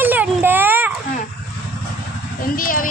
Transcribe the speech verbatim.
എന്ത്